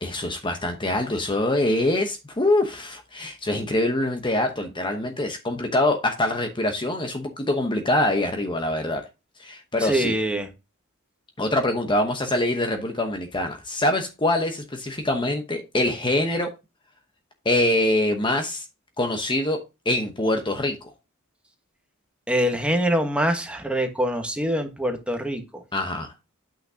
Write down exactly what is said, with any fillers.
Eso es bastante alto, eso es, uf, eso es increíblemente alto, literalmente es complicado, hasta la respiración es un poquito complicada ahí arriba, la verdad. Pero sí, Sí, otra pregunta, vamos a salir de República Dominicana. ¿Sabes cuál es específicamente el género eh, más conocido en Puerto Rico? el género más reconocido en Puerto Rico. Ajá.